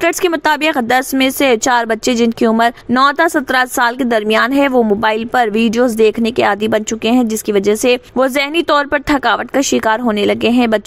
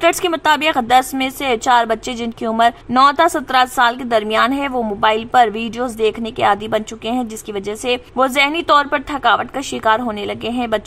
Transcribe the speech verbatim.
Experts के मुताबिक दस में से चार बच्चे जिनकी उम्र नौ था सत्रह साल के दरमियान है वो मोबाइल पर वीडियोस देखने के आदी बन चुके हैं, जिसकी वजह से वो ज़हनी तौर पर थकावट का शिकार होने लगे हैं।